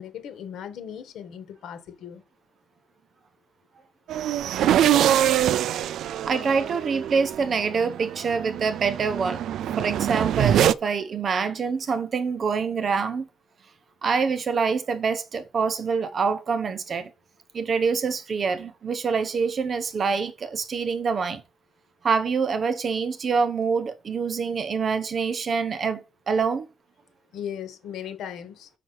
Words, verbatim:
negative imagination into positive. I try to replace the negative picture with a better one. For example, if I imagine something going wrong, I visualize the best possible outcome instead. It reduces fear. Visualization is like steering the mind. Have you ever changed your mood using imagination a- alone? Yes, many times.